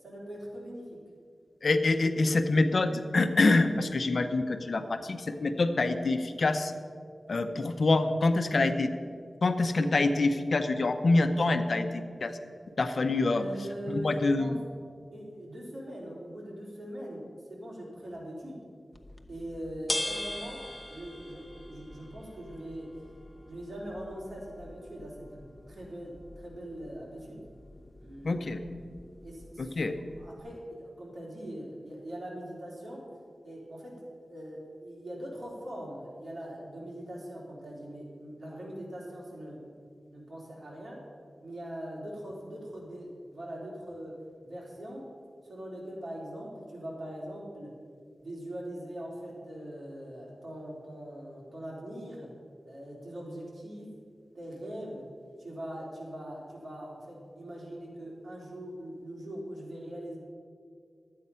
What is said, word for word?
Ça ne peut être que bénéfique. Et, et, et cette méthode, parce que j'imagine que tu la pratiques, cette méthode t'a été efficace euh, pour toi. Quand est-ce qu'elle a été, quand est-ce qu'elle t'a été efficace? Je veux dire, en combien de temps elle t'a été efficace? Il t'a fallu euh, un Euh, mois je de... pense et- deux semaines. Au bout de deux semaines, c'est bon, j'ai pris l'habitude. Et euh, sincèrement, je, je- je- je pense que je vais, je vais jamais renoncer à cette habitude, à cette très belle, très belle euh, habitude. Ok, Hum, Et c- ok. c- après, comme tu as dit, il y, a il y a la méditation. Et en fait, euh, il y a d'autres formes. Il y a la de méditation, comme tu as dit. Mais la vraie méditation, c'est ne, ne penser à rien. Mais il y a d'autres, d'autres, dé- voilà, d'autres versions selon lesquelles, par exemple, tu vas, par exemple, visualiser en fait euh, ton, ton, ton avenir, euh, tes objectifs, tes rêves. Tu vas, tu vas, tu vas en fait imaginer que un jour, le jour où je vais réaliser